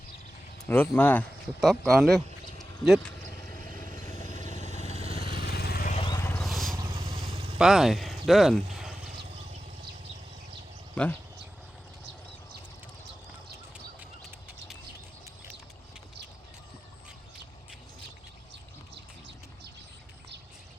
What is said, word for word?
รถมาสต็อปก่อนเร็วยึดไปเดินไป